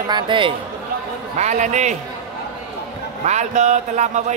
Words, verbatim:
Mante Malani Maldo telah